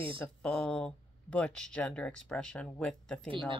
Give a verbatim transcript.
see the full butch gender expression with the female, female